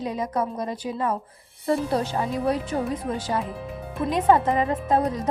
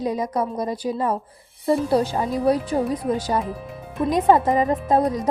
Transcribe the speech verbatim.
कामगाराचे नाव संतोष आणि वय चोवीस वर्ष आहे. पुणे सातारा रस्त्यावरील